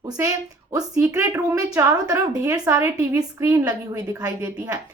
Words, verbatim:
उसे उस secret room में चारों तरफ ढेर सारे टीवी स्क्रीन लगी हुई दिखाई देती है।